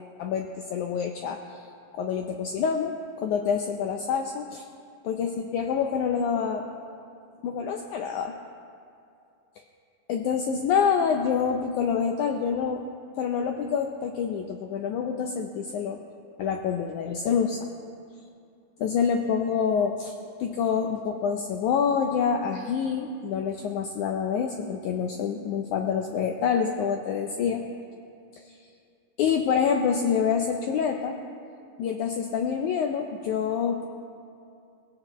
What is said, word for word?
a ver si se lo voy a echar cuando yo esté cocinando, cuando esté haciendo la salsa, porque sentía como que no le daba, como que no hacía nada. Entonces nada, yo pico los vegetales, yo no, pero no lo pico pequeñito, porque no me gusta sentírselo a la comida, yo se lo uso. Entonces le pongo, pico un poco de cebolla, ají, no le echo más nada de eso porque no soy muy fan de los vegetales, como te decía. Y por ejemplo, si le voy a hacer chuleta, mientras se están hirviendo, yo